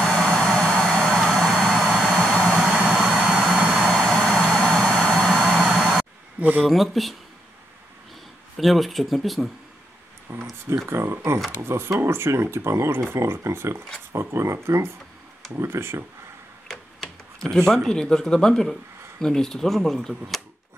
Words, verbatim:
Вот эта надпись. По-нерусски что-то написано? Слегка засовываешь что-нибудь, типа ножниц, может, пинцет. Спокойно тынц, вытащил. И при бампере, даже когда бампер на месте, тоже можно так вот?